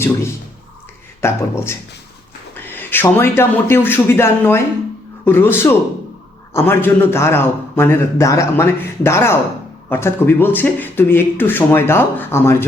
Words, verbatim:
জয়ী। তারপর বলছে, সময়টা মোটেও সুবিধার নয়, রোসো আমার জন্য দাঁড়াও, মানে দাঁড়া মানে দাঁড়াও অর্থাৎ কবি বলছে তুমি একটু সময় দাও আমার জন্য।